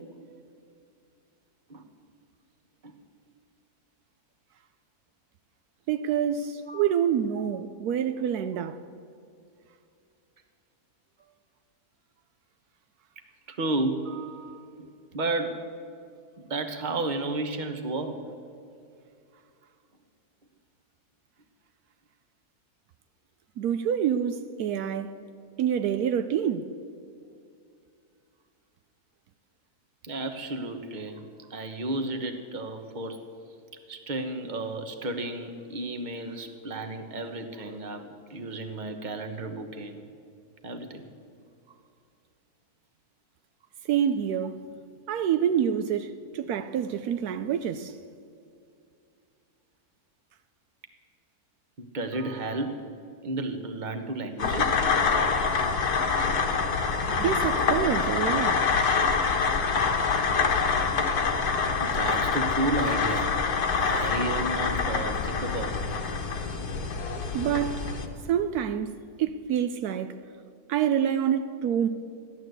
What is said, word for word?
Because we don't know where it will end up. True, but that's how innovations work. Do you use A I in your daily routine? Absolutely. I used it uh, for string, uh, studying emails, planning everything. I'm using my calendar booking, everything. Same here. I even use it to practice different languages. Does it help in the l- learn to languages? Yes, of course, a lot. That's the cool idea. I really not uh, think about it. But sometimes it feels like I rely on it too